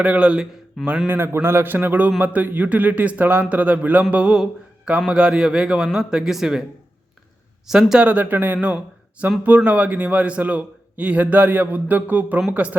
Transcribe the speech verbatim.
ಕಡೆಗಳಲ್ಲಿ ಮಣ್ಣಿನ ಗುಣಲಕ್ಷಣಗಳು ಮತ್ತು ಯುಟಿಲಿಟಿ ಸ್ಥಳಾಂತರದ ವಿಳಂಬವು ಕಾಮಗಾರಿಯ ವೇಗವನ್ನು ತಗ್ಗಿಸಿವೆ. ಸಂಚಾರ ದಟ್ಟಣೆಯನ್ನು ಸಂಪೂರ್ಣವಾಗಿ ನಿವಾರಿಸಲು ಈ ಹೆದ್ದಾರಿಯ ಉದ್ದಕ್ಕೂ ಪ್ರಮುಖ ಸ್ಥಳ